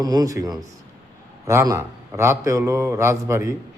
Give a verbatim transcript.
মুন্সিগঞ্জ। রানা রাতে হলো রাজবাড়ি